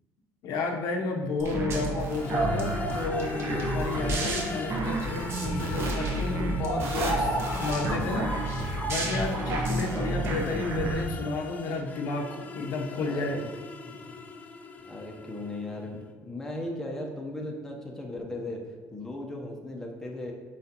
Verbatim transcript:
यार भाई मैं बोर हो रहा हूँ बहुत ज़्यादा। तो मेरे भाई याद है कि मैंने बचपन में बचपन में बहुत जोक्स मारते थे ना। बट यार कुछ इतने बढ़िया बेहतरीन बेहतरीन सुना दो, मेरा दिमाग एकदम खुल जाए। अरे क्यों नहीं यार। मैं ही क्या यार, तुम भी तो इतना अच्छा अच्छा करते थे। लोग जो हंसने लगते थे